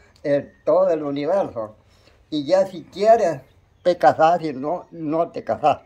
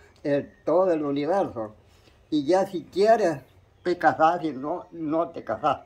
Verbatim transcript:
eh, todo el universo. Y ya si quieres te casas y no, no te casas.